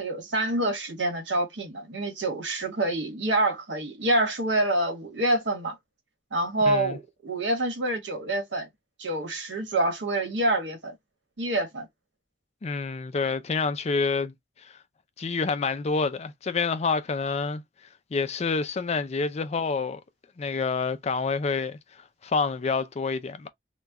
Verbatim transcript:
有三个时间的招聘的，因为九十可以，一二可以，一二是为了五月份嘛，然后五月份是为了九月份，九十主要是为了一二月份，一月份。嗯，对，听上去机遇还蛮多的。这边的话，可能也是圣诞节之后那个岗位会放的比较多一点吧。